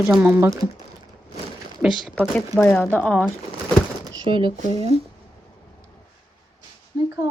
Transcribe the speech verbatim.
Kocaman bakın. Beşli paket bayağı da ağır. Şöyle koyayım. Ne kaldı?